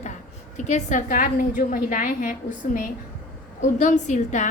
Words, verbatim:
ठीक है, सरकार ने जो महिलाएं हैं उसमें उद्यमशीलता